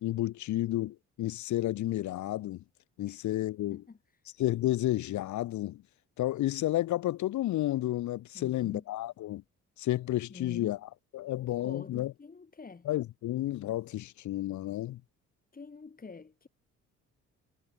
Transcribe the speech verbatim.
embutido em ser admirado, em ser, ser desejado. Então, isso é legal para todo mundo, né? Ser Sim, lembrado, ser sim, prestigiado. É bom, concordo. né? Quem não quer? Faz bem para a autoestima, né? Quem não quer?